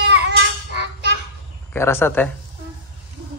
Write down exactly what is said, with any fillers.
Kayak rasa teh.